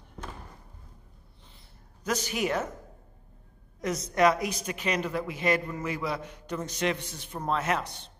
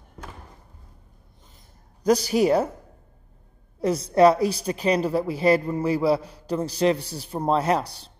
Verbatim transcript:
This here is our Easter candle that we had when we were doing services from my house.